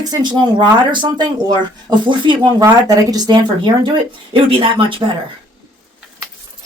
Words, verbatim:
six inch long rod or something, or a four feet long rod that I could just stand from here and do it, it would be that much better.